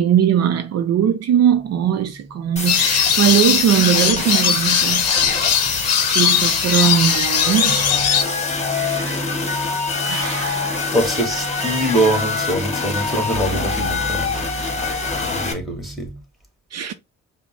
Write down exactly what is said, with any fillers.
mi rimane o l'ultimo o il secondo, ma l'ultimo non dovevo tenere in tutto, però non è. Forse stilo, non so, non so, non sono fermato da fino ancora. Non dico che sì.